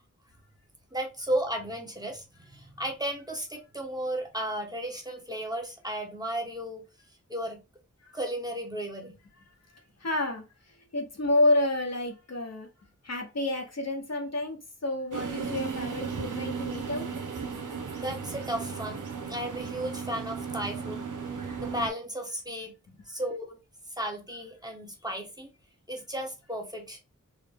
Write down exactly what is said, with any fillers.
That's so adventurous. I tend to stick to more uh, traditional flavors. I admire you, your culinary bravery. Ha! It's more uh, like uh, happy accident sometimes. So, what is your favorite cuisine to eat out? That's a tough one. I am a huge fan of Thai food. The balance of sweet, sour, salty, and spicy is just perfect.